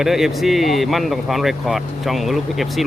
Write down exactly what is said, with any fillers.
เดอร์เอฟซีมั่นต้องถอนเรคคอร์ดช่องลูกเอฟซี